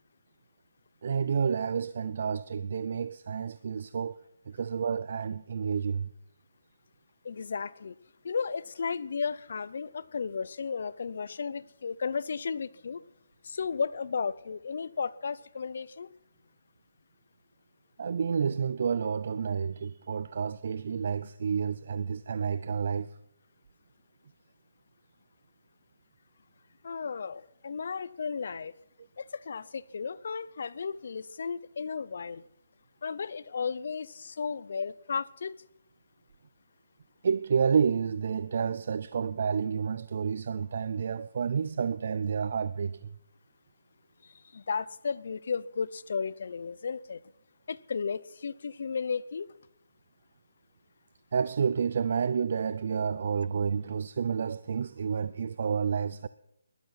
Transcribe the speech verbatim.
Radio Lab is fantastic. They make science feel so accessible and engaging. Exactly. You know, it's like they are having a conversion, uh, conversion with you, conversation with you. So, what about you? Any podcast recommendation? I've been listening to a lot of narrative podcasts lately, like Serials and This American Life. Oh, American Life. It's a classic, you know. I haven't listened in a while, uh, but it always so well crafted. It really is. They tell such compelling human stories. Sometimes they are funny, sometimes they are heartbreaking. That's the beauty of good storytelling, isn't it? It connects you to humanity. Absolutely, it reminds you that we are all going through similar things, even if our lives are